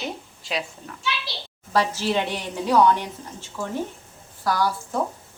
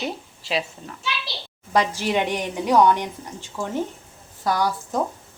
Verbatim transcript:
పెట్టి చేస్తున్నాను. బజ్జీ రెడీ అయిందండి. ఆనియన్స్ నంచుకొని సాస్తో